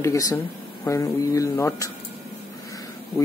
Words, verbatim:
application when we will not